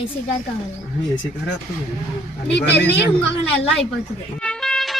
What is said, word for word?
AC car కావాలి. AC car వస్తుంది. నీ పెళ్లి ఇంకొక నెలలో అయిపోతుంది.